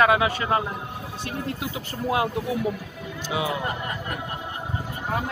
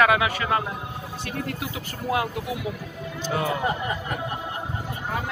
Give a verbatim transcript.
Cara nasional. Sini ditutup semua untuk umum. Oh.